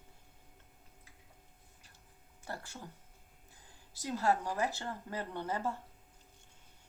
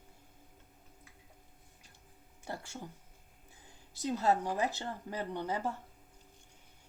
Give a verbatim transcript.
Так що, всім гарного вечора, мирного неба.